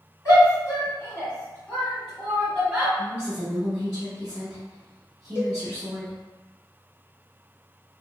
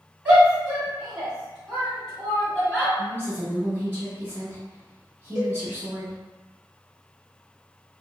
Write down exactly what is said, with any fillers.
Mister Venus, turn toward the mountain. Mars is a noble nature, he said. Here is your sword.